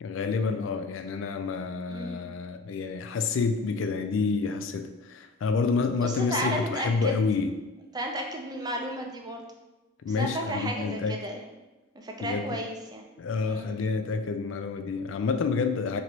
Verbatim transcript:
غالبا اه يعني انا مم. ما يعني حسيت بكده، يعني دي حسيتها. انا برضو م- مارتن بص ميستري تعالى كنت بحبه نتأكد، قوي. تعالى نتأكد من المعلومة دي برضه، بس انا ماشي، فاكرة حاجة خلينا زي كده نتأكد. يعني، فاكراها بجد. كويس يعني. اه، مم. خلينا نتأكد من المعلومة دي عامة بجد.